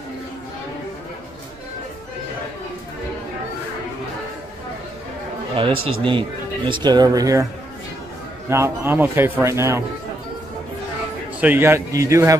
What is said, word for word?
Oh, this is neat. Let's get over here. Now, I'm okay for right now. So you got, you do have